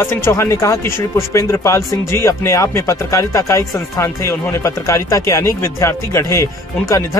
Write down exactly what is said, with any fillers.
सिंह चौहान ने कहा कि श्री पुष्पेंद्र पाल सिंह जी अपने आप में पत्रकारिता का एक संस्थान थे। उन्होंने पत्रकारिता के अनेक विद्यार्थी गढ़े। उनका निधन